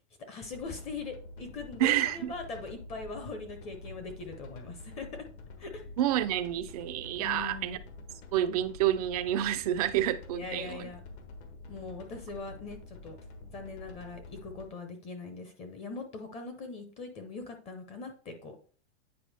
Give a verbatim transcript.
はしごしていれいくんであれば多分いっぱいワーホリの経験はできると思います。そうなんですね。いやー、すごい勉強になります。ありがとうございます。いやいやいや、もう私はね、ちょっと残念ながら行くことはできないんですけど、いやもっと他の国行っといてもよかったのかなってこ